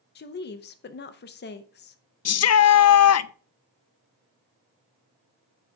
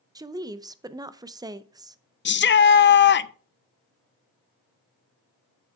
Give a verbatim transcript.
She leaves, but not forsakes. Shit!